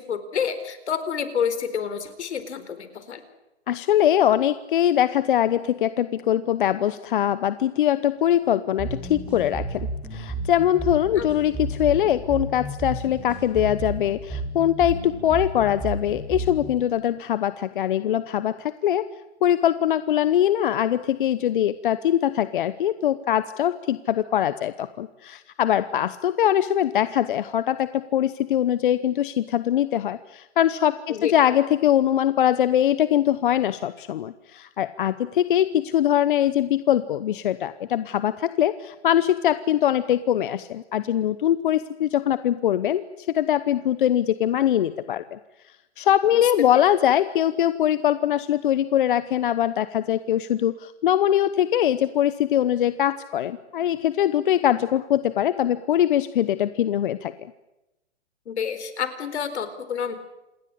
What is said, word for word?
ঘটলে তখনই পরিস্থিতি অনুযায়ী সিদ্ধান্ত নিতে হয়। আসলে অনেকেই দেখা যায় আগে থেকে একটা বিকল্প ব্যবস্থা বা দ্বিতীয় একটা পরিকল্পনা এটা ঠিক করে রাখেন। যেমন ধরুন জরুরি কিছু এলে কোন কাজটা আসলে কাকে দেয়া যাবে, কোনটা একটু পরে করা যাবে, এসবও কিন্তু তাদের ভাবা থাকে। আর এগুলো ভাবা থাকলে পরিকল্পনাগুলা নিয়ে না আগে থেকেই যদি একটা চিন্তা থাকে আরকি, তো কাজটাও ঠিকভাবে করা যায় তখন। আবার বাস্তবে অনেক সময় দেখা যায় হঠাৎ একটা পরিস্থিতি অনুযায়ী কিন্তু সিদ্ধান্ত নিতে হয়। কারণ সবকিছু জি। যে আগে থেকে অনুমান করা যাবে এটা কিন্তু হয় না সবসময়। আর আগে থেকেই কিছু ধরনের এই যে বিকল্প বিষয়টা, এটা ভাবা থাকলে মানসিক চাপ কিন্তু অনেকটাই কমে আসে। আর যে নতুন পরিস্থিতি যখন আপনি পড়বেন, সেটাতে আপনি দ্রুত নিজেকে মানিয়ে নিতে পারবেন। সব মিলিয়ে বুঝতে বলা পেরেছি। যায় কেউ, কেউ পরিকল্পনা আসলে তৈরি করে রাখেন, আবার দেখা যায় কেউ শুধু নমনীয় থেকে এই যে পরিস্থিতি অনুযায়ী কাজ করেন। আর এই ক্ষেত্রে দুটোই কার্যকর হতে পারে, তবে পরিবেশ ভেদে এটা ভিন্ন হয়ে থাকে। বেশ, আপনার দেওয়া তথ্যগুলো